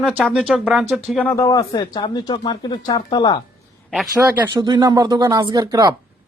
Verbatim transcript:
চাঁদনী চক ব্রাঞ্চের ঠিকানা দেওয়া আছে, চাঁদনী চক মার্কেটের চারতলা, একশো এক একশো দুই নাম্বার দোকান আজগর ক্রাফট।